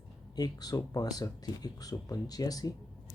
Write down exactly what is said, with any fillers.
એકસો પાસઠથી એકસો પંચ્યાસી,